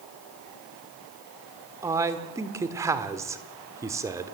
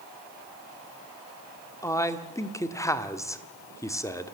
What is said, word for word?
"I think it has," he said.